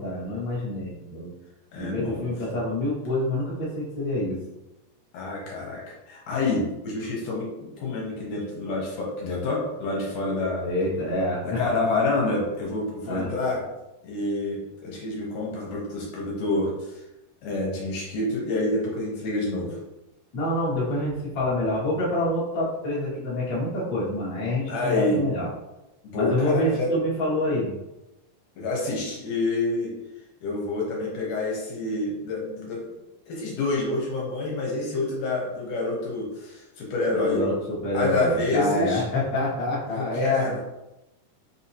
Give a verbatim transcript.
cara, não imaginei. Eu, no É, meio do pô. filme pensava mil coisas, mas nunca pensei que seria isso. Ah, caraca. Aí, os bichos estão me comendo aqui dentro do lado de fora. Aqui dentro, ó, do lado de fora da, Eita, é. da casa da varanda. Eu vou, eu vou Ah, entrar e antes que eles me comam, passa para o produtor é, de mosquito e aí depois a gente liga de novo. não, não, depois a gente se fala melhor. Vou preparar um outro top três aqui também, que é muita coisa, mano. Aí a gente conversa Aí, melhor. Mas pô, eu vou ver cara, esse que já tu me falou aí. assiste. E eu vou também pegar esse. Da, da- esses dois, o de mamãe, mas esse outro da, do garoto O super-herói. garoto Às super-herói. Ah, avessas, é. porque, É. mano,